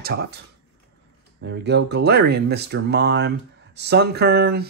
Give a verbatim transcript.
Tot. There we go. Galarian, Mister Mime. Sunkern.